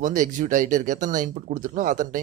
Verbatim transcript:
வந்து எக்ஸிக்யூட் ஆகிட்டே இருக்குது. எத்தனை நான் இன்புட் கொடுத்துருக்கணும் அத்தனை டைம்